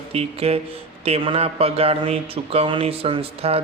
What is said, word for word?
હતી કે તેમના પગારની ચૂકવણી સંસ્થા